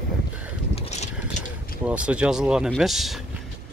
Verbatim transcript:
Burası жазылған емес.